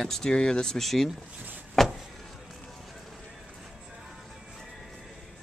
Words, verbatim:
Exterior of this machine.